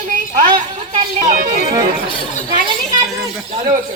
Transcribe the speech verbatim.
झालं नाही का?